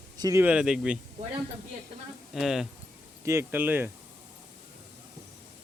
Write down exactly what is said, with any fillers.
সিঁড়ি বেড়ে দেখবি, হ্যাঁ তুই একটা লয়ে